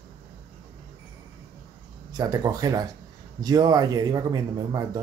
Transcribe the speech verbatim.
O sea, te congelas. Yo ayer iba comiéndome un McDonald's